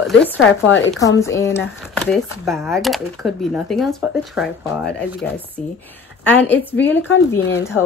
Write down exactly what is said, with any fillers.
This tripod, it comes in this bag. It could be nothing else but the tripod, as you guys see, and it's really convenient how